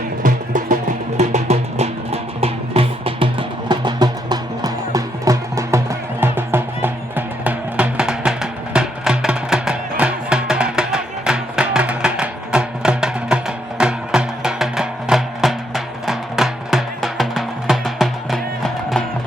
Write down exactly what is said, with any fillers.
(no speech)